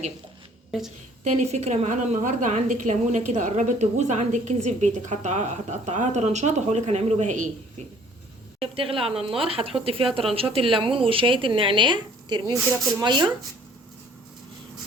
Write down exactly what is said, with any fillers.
تاني فكره معانا النهارده، عندك ليمونه كده قربت تبوظ، عندك كنز في بيتك، هتقطعيها طرنشات وهقولك هنعمله بها ايه. بتغلي على النار هتحطي فيها طرنشات الليمون وشويه النعناع، ترميهم كده في الميه